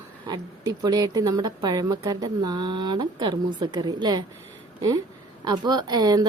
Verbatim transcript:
അടിപൊളിയായിട്ട് നമ്മുടെ പഴമക്കാരുടെ നാടൻ കർമൂസക്കറി അല്ലേ. അപ്പോൾ എന്താ